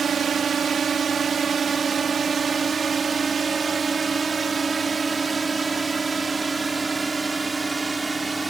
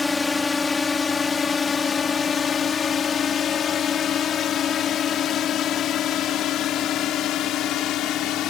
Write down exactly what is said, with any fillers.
(no speech)